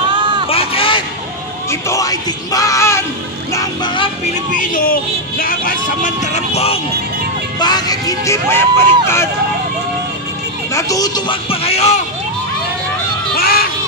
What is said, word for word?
Bakit? Ito ay digmaan ng mga Pilipino laban sa mandarambong. Bakit hindi pa yan baliktad? Natutuwag ba kayo?